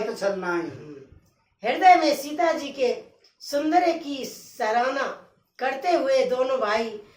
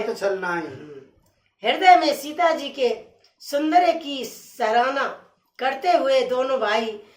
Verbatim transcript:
तो चलना है। हृदय में सीता जी के सुंदर की सराहना करते हुए दोनों भाई